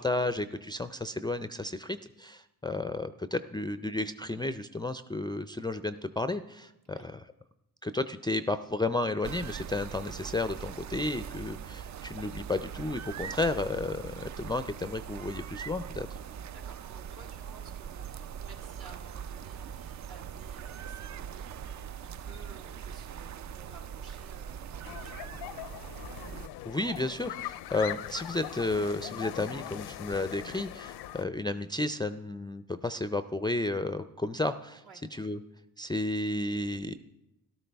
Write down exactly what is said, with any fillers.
partage et que tu sens que ça s'éloigne et que ça s'effrite, heu, peut-être lui de lui exprimer justement ce que ce dont je viens de te parler. Heu, que toi tu t'es pas vraiment éloigné, mais c'était un temps nécessaire de ton côté et que tu ne l'oublies pas du tout et qu'au contraire, heu, elle te manque et tu aimerais que vous vous voyiez plus souvent peut-être? D'accord. Donc toi, tu penses que même si à un moment donné, heu, elle est, heu, séparée, il peut, heu, on peut se re-rapprocher, heu, pendant un moment? Oui, bien sûr. Heu, si vous êtes, heu, si vous êtes amis comme tu me l'as décrit, heu, une amitié, ça ne peut pas s'évaporer, heu, comme ça, Ouais. si tu veux. C'est